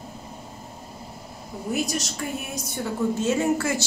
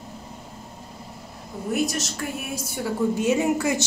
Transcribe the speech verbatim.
Вытяжка есть, все такое беленькое.